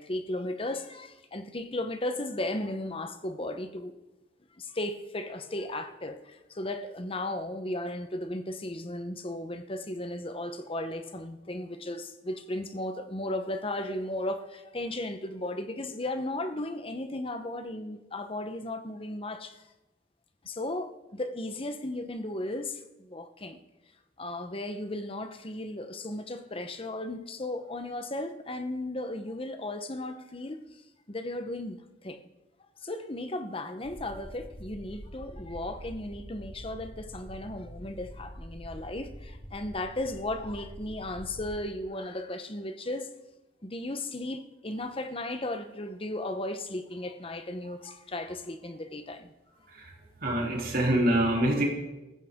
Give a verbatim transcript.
three kilometers, and three kilometers is bare minimum ask for body to stay fit or stay active. So that now we are into the winter season, so winter season is also called like something which is which brings more more of lethargy, more of tension into the body, because we are not doing anything. Our body our body is not moving much. So the easiest thing you can do is walking, uh, where you will not feel so much of pressure also on yourself, and uh, you will also not feel that you're doing nothing. So to make a balance out of it, you need to walk, and you need to make sure that there's some kind of a movement is happening in your life. And that is what make me answer you another question, which is, do you sleep enough at night, or do do you avoid sleeping at night and you try to sleep in the daytime? Uh, it's an uh, amazing